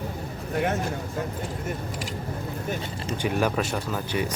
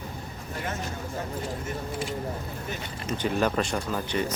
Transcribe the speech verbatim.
जिल्हा प्रशासनाचे